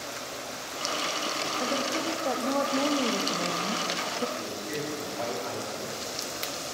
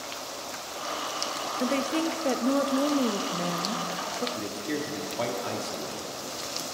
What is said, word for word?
And they think that not only men, but